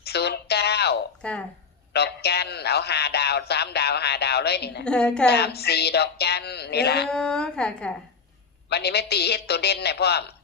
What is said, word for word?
ศูนย์เก้าค่ะดอกจันเอาหาดาวสามดาวหาดาวเลยนี่นะสามสี่ดอกจันนี่ละค่ะค่ะวันนี้ไม่ตีเฮ็ดตัวเด่นหน่อยพ่อ